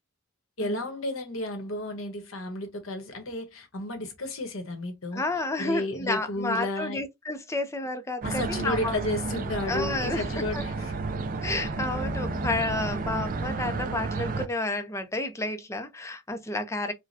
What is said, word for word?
ఎలా ఉండేదండి ఆ అనుభవం అనేది ఫ్యామిలీతో కలిసి? అంటే అమ్మ డిస్కస్ చేసేదా మీతో? ఆ! "అరే! నా రేపు ఇలా మాతో డిస్కస్ చేసేవారు కాదు మా కానీ, మా సచ్చినోడు ఇట్లా మమ్ ఆ! చేస్తున్నాడు. ఈ సచ్చినోడిని" అవును. మా మా అమ్మ, నాన్న మాట్లాడుకునేవారనమాట. ఇట్లా ఇట్లా అసలు ఆ క్యారెక్టర్